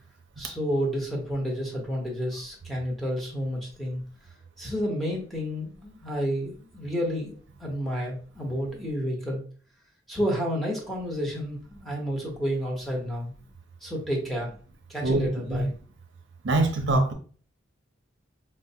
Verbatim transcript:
So disadvantages, advantages. Can you tell so much thing? This is the main thing I really admire about E V vehicle. So have a nice conversation. I'm also going outside now. So take care. Catch you later. Okay. Bye. Nice to talk to